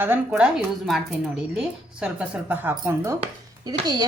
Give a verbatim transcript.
ಅದನ್ನು ಕೂಡ ಯೂಸ್ ಮಾಡ್ತೀನಿ ನೋಡಿ. ಇಲ್ಲಿ ಸ್ವಲ್ಪ ಸ್ವಲ್ಪ ಹಾಕ್ಕೊಂಡು ಇದಕ್ಕೆ